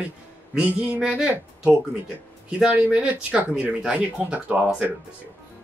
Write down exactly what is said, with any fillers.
右目で遠く見て、左目で近く見るみたいにコンタクトを合わせるんですよ。